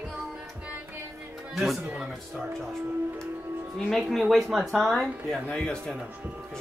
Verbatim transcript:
This what? is the one I'm going to start, Joshua. You making me waste my time? Yeah, now you got to stand up.